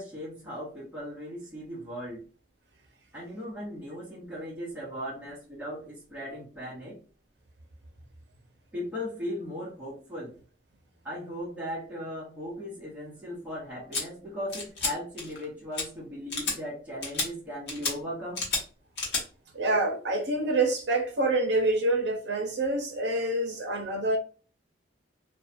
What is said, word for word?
shapes how people really see the world. And you know, when news encourages awareness without spreading panic, people feel more hopeful. I hope that uh, hope is essential for happiness because it helps individuals to believe that challenges can be overcome. Yeah, I think respect for individual differences is another